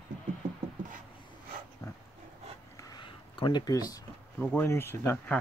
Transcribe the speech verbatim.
Có những cái, tôi có những sự